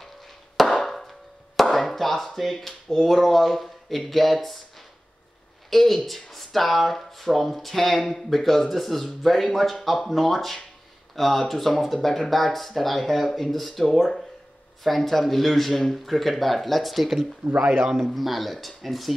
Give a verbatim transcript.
Fantastic. Overall, it gets eight star from ten because this is very much up notch uh, to some of the better bats that I have in the store. Phantom Illusion cricket bat. Let's take a ride on a mallet and see